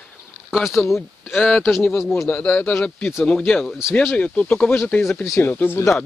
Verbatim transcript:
Кажется, ну это же невозможно, это, это же пицца. Ну где? Свежий? Только выжатый из апельсина. Да.